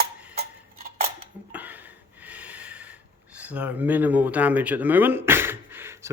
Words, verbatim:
So minimal damage at the moment. So